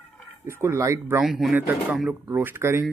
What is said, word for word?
इसको light brown होने तक का हम लोग रोस्ट करेंगे।